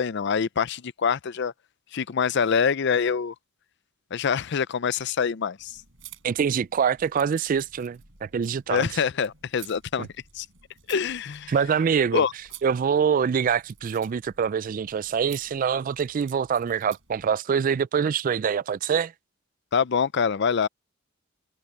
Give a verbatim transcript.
aí não. Aí a partir de quarta eu já fico mais alegre, aí eu já, já começo a sair mais. Entendi. Quarta é quase sexto, né? Aquele ditado. É, exatamente. Mas, amigo, Pô, eu vou ligar aqui pro João Vitor pra ver se a gente vai sair, senão eu vou ter que voltar no mercado pra comprar as coisas e depois eu te dou ideia, pode ser? tá bom, cara, vai lá.